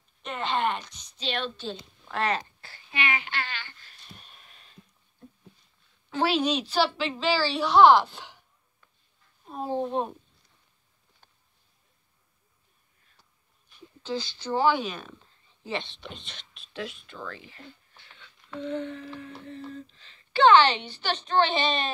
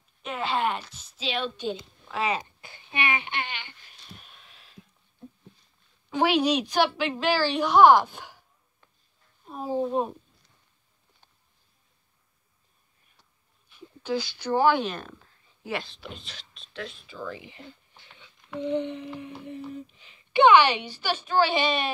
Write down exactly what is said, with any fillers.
Uh, still didn't work. We need something very hot. Oh, destroy him. Yes, let's destroy him. Uh, guys, destroy him.